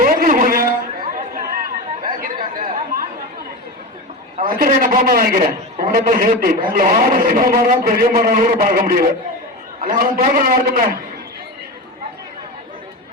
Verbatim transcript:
போன நினைக்கிறேன் உங்களை சேர்த்து உங்களை ஆறு சின்ன மரம் பெரிய மரம் பார்க்க முடியல. பார்க்க நடக்குமே